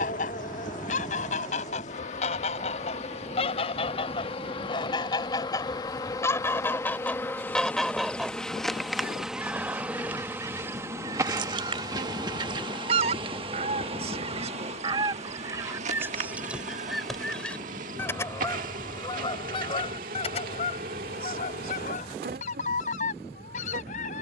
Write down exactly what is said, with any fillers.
(no speech)